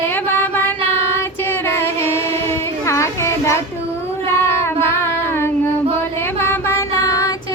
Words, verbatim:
बाबा नाच रहे खाके धतूरा भांग, भोले बाबा नाच